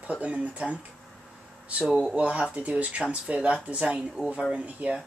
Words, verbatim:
put them in the tank. So all I have to do is transfer that design over into here,